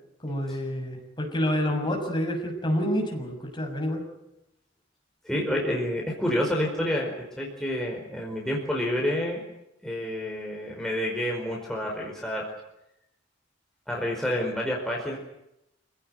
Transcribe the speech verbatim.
Como de. Porque lo de los mods de Guitar Hero está muy nicho, porque escuchaba acá igual. Sí, eh, es curiosa la historia, ¿cachai? Que en mi tiempo libre eh, me dediqué mucho a revisar, a revisar en varias páginas